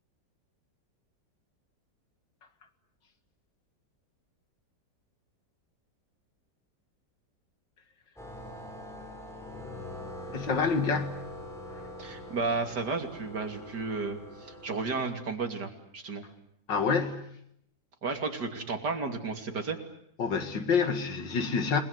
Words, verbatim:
Et ça va, Lucas? Bah ça va, j'ai pu, bah j'ai pu, euh, je reviens du Cambodge là, justement. Ah ouais? Ouais, je crois que tu veux que je t'en parle, non, de comment ça s'est passé? Oh bah super, j'y j'y suis